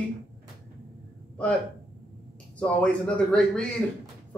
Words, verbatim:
But it's always another great read.